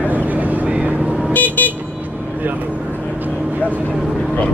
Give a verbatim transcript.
Yeah.